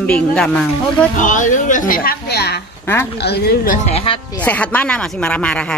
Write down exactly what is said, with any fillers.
Kambing gamal. Oh, betul. Udah sehat ya? Hah? Udah sehat ya? Sehat mana masih marah-marah?